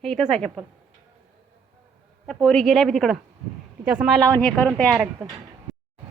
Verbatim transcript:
हे इथंच आहे चप्पल. त्या पोरी गेल्या बी तिकडं, तिच्या समाय लावून हे करून तयार आहेत.